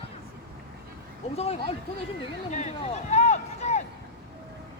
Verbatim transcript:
범석아 발 붙어내시면 되겠네 범석아.